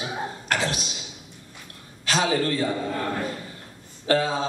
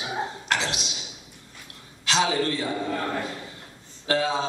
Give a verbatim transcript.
adults. Hallelujah. Amen. Uh,